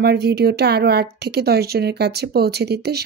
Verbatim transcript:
আমার ভিডিওটা আরও আট থেকে দশ জনের কাছে পৌঁছে দিতে